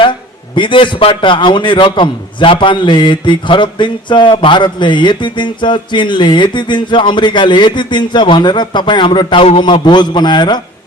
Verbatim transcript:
विदेशबाट आउने रकम जापानले यति खरब दिन्छ, भारतले यति दिन्छ, चीनले यति दिन्छ, अमेरिकाले यति दिन्छ भनेर तपाई हाम्रो टाउकोमा बोझ बनाएर